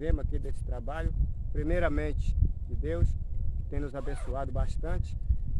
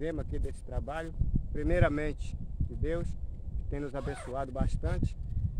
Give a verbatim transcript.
Vemos aqui desse trabalho, primeiramente de Deus, que tem nos abençoado bastante,